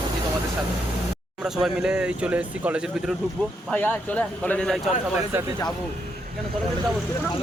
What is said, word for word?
তোমাদের সাথে আমরা সবাই মিলে এই চলে এসেছি কলেজের ভিতরে ঢুকবো। ভাই আয় চলে কলেজে যাই, চল সবাই একসাথে যাবো। কেন কলেজে যাবো?